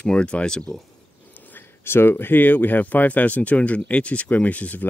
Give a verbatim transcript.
more advisable. So here we have five thousand two hundred eighty square meters of